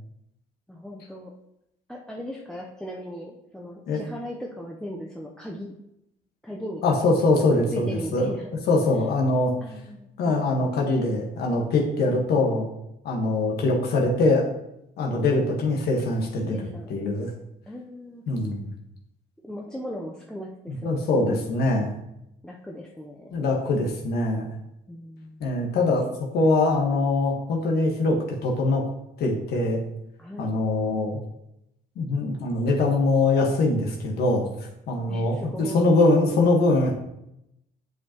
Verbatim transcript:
あ、本当。あ、あれですか、ちなみに、その支え、払いとかは全部その鍵、鍵にあ、そうそうそうです、くっついてそうです。るみたいな。そうそう、あの、あ、うんあの、鍵で、あの、ピッてやると、あの、記録されて、あの、出るときに生産して出るっ生産。ていう。うん、うん。持ち物も少なくて済むし、そうですね。楽ですね。楽ですね。うん、えーただ、そこは、あの、本当に広くて整っていて、あはい。の、うんあの値段も安いんですけど、あえー、すの、そごい。の分、その分、